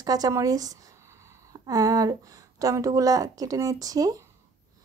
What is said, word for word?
কাঁচামরিচ আর টমেটোগুলো কেটে নিচ্ছি।